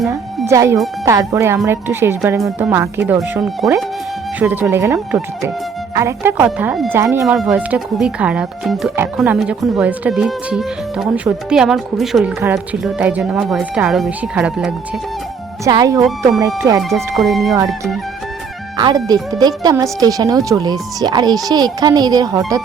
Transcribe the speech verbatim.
না। যাই হোক, তারপরে আমরা একটু শেষবারের মতো মাকে দর্শন করে সোজা চলে গেলাম টোটোতে। আর একটা কথা, জানি আমার ভয়েসটা খুবই খারাপ, কিন্তু এখন আমি যখন ভয়েসটা দিচ্ছি তখন সত্যি আমার খুবই শরীর খারাপ ছিল, তাই জন্য আমার ভয়েসটা আরও বেশি খারাপ লাগছে। যাই হোক, তোমরা একটু অ্যাডজাস্ট করে নিও আর কি। আর দেখতে দেখতে আমরা স্টেশনেও চলে এসেছি। আর এসে এখানে এদের হঠাৎ